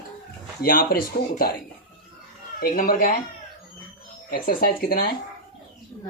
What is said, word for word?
यहाँ पर इसको उतारेंगे। एक नंबर क्या है, एक्सरसाइज कितना है,